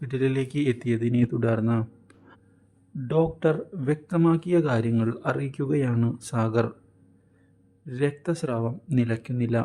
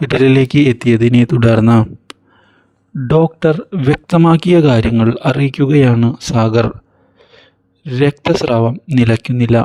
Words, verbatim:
വിരലിലേക്ക് എത്തിയതിനെ തുടർന്ന് ഡോക്ടർ വ്യക്തമാക്കിയ കാര്യങ്ങൾ അറിയിക്കുകയാണ് സാഗർ. രക്തസ്രാവം നിലയ്ക്കുന്നില്ല.